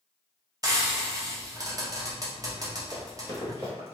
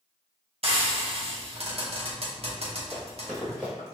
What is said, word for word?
(no speech)